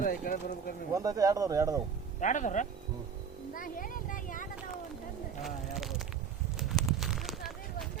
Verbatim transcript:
ಒಂದೈತೆ ಎರಡದವ್ರು ಎರಡದವು ಎರಡದವ್ರ ಹ್ಞೂ ನಾ ಹೇಳಿಲ್ಲ ಎರಡದವು ಅಂತಂದ್ರೆ ಹಾಂ ಎರಡದವು